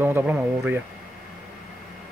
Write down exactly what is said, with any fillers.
Vamos dar por uma ouro ya.